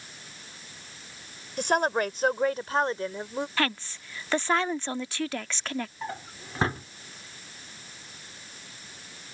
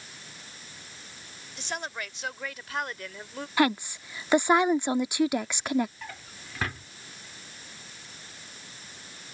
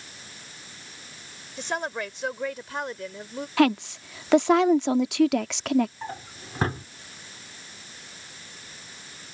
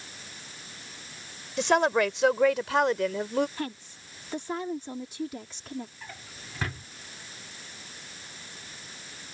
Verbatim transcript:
To celebrate so great a paladin of Lu- Hence, the silence on the two decks connect.